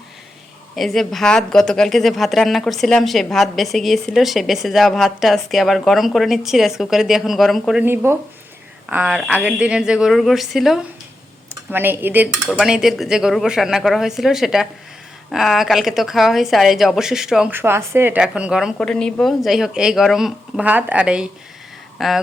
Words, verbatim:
এই যে ভাত, গতকালকে যে ভাত রান্না করছিলাম সেই ভাত বেঁচে গিয়েছিল, সেই বেঁচে যাওয়া ভাতটা আজকে আবার গরম করে নিচ্ছি, রাইস কুকারে দিয়ে এখন গরম করে নিব। আর আগের দিনের যে গরুর গোশত ছিল, মানে ঈদের কোরবানি ঈদের যে গরুর গোশত রান্না করা হয়েছিল সেটা কালকে তো খাওয়া হয়েছে, আর এই যে অবশিষ্ট অংশ আছে এটা এখন গরম করে নিব। যাই হোক, এই গরম ভাত আর এই